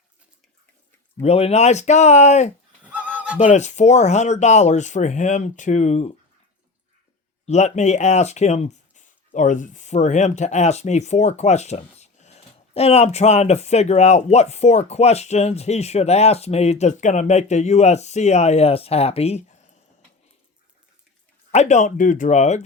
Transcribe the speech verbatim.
Really nice guy, but it's four hundred dollars for him to let me ask him, or for him to ask me four questions. And I'm trying to figure out what four questions he should ask me that's going to make the U S C I S happy. I don't do drugs.